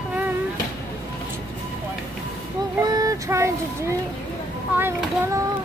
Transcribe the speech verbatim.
Um, what we're trying to do, I'm gonna